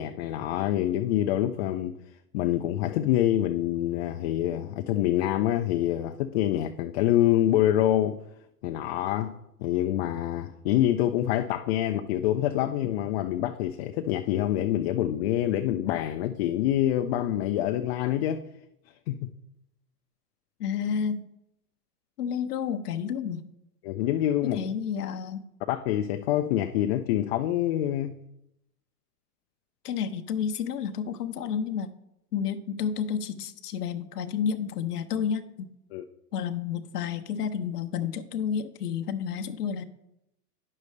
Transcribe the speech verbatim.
nhạc này nọ, giống như đôi lúc ờ, mình cũng phải thích nghi. Mình à, thì ở trong miền Nam á, thì thích nghe nhạc cải lương, bolero này nọ, nhưng mà dĩ nhiên tôi cũng phải tập nghe, mặc dù tôi không thích lắm, nhưng mà ngoài miền Bắc thì sẽ thích nhạc gì không để mình giả mình nghe, để mình bàn nói chuyện với ba mẹ vợ tương lai nữa chứ. À, bolero cải lương à? Ừ, giống như Tôi một thấy thì ờ, ở Bắc thì sẽ có nhạc gì nó truyền thống. cái này thì tôi xin lỗi là tôi cũng không rõ lắm, nhưng mà nếu tôi tôi tôi chỉ chỉ bày một vài kinh nghiệm của nhà tôi nhá, Ừ. hoặc là một vài cái gia đình mà gần chỗ tôi ấy, thì văn hóa chỗ tôi là